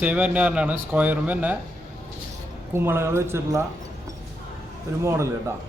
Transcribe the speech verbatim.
Same തന്നെയാണ് സ്ക്വയറും തന്നെ കുമ്മളകൾ വെച്ചിട്ടുള്ള ഒരു മോഡൽ കേട്ടോ.